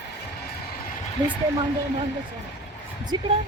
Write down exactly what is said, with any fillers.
नुसते मांडव मांडच आहे जिकडं